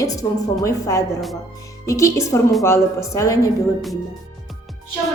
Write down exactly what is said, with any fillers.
Фоми Федорова, які і сформували поселення Білопілля.